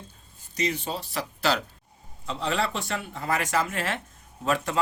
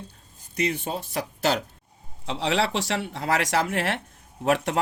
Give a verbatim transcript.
तीन सौ सत्तर। अब अगला क्वेश्चन हमारे सामने है, वर्तमान